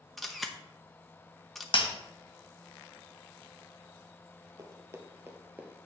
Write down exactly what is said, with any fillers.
(no speech)